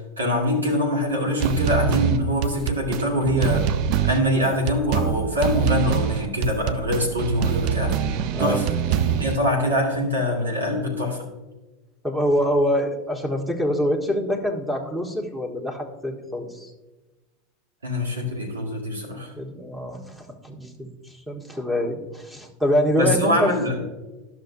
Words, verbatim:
كانوا عاملين كده هم حاجه اوريجينال كده، قاعدين هو ماسك كده جيتار وهي انمالي قاعده جنبه او فاهم، وغنوا اغنيه كده بقى من غير استوديو ولا بتاع. تحفه، هي طالعه كده عارف انت من القلب، تحفه. طب هو هو عشان افتكر بس، هو اتشيرن ده كان بتاع كلوسر ولا ده حد تاني خالص؟ انا مش فاكر ايه كلوزر دي بصراحه، اه الشمس باين. طب يعني بما بس ان هو احنا عمل